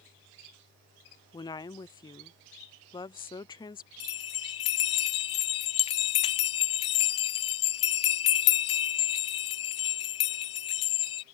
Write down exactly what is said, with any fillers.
When I am with you, love so trans...